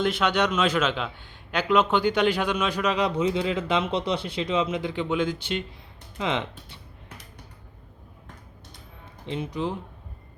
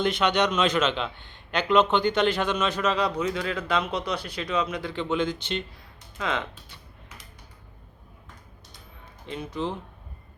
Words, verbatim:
তেতাল্লিশ হাজার নয়শো টাকা। এক লক্ষ তেতাল্লিশ হাজার নয়শো টাকা ভরি ধরে এটার দাম কত আসে সেটাও আপনাদেরকে বলে দিচ্ছি। হ্যাঁ, ইন্টু